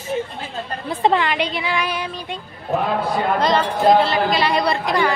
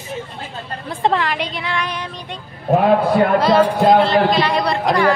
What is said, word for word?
मस्त भाडे घेणार आहे आम्ही इथे. लटकेला आहे वरती.